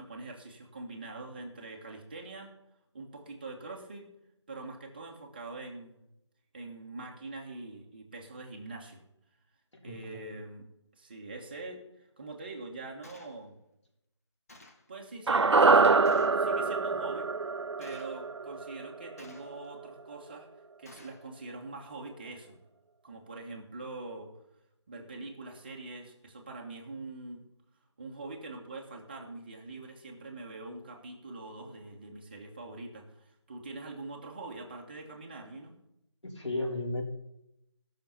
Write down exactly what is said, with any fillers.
buenos ejercicios combinados entre calistenia, un poquito de CrossFit, pero más que todo enfocado en, en máquinas y, y pesos de gimnasio. Eh, sí, ese, como te digo, ya no... Pues sí, sí, sigue siendo un hobby, pero considero que tengo otras cosas que las considero más hobby que eso. Como por ejemplo, ver películas, series, eso para mí es un, un hobby que no puede faltar. Mis días libres siempre me veo un capítulo o dos de, de mi serie favorita. ¿Tú tienes algún otro hobby aparte de caminar, ¿no? Sí, a mí me,